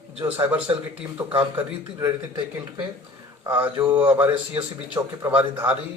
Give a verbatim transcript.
जो cyber cell की team तो काम कर रही थी रही थी टेकेंट पे, जो हमारे सी एस सी बी चौकी प्रभारी धारी